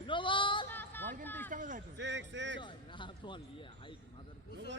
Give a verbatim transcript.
no ball বল কিন্তু স্টাম্পে যায় তো সিক্স সিক্স না বল ইয়া হাই মাদার